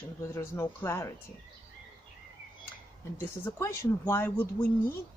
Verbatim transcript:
where there is no clarity. And this is a question, why would we need